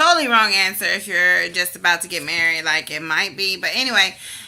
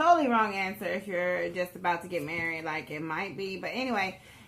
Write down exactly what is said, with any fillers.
totally wrong answer if you're just about to get married. Like, it might be. But anyway,